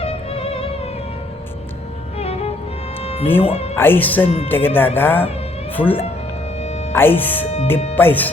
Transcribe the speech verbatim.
ನೀವು ಐಸನ್ನು ತೆಗೆದಾಗ full ice drip ice